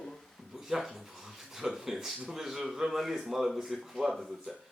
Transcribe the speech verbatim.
Як не було, Петро Дмитрович? Ну ви ж журналіст, мали би слідкувати за це.